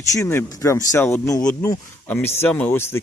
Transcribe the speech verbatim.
Причини прям вся в одну в одну, а місцями ось такі.